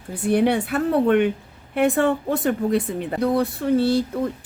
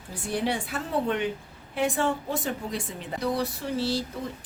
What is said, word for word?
그래서 얘는 삽목을 해서 꽃을 보겠습니다. 또 순이 또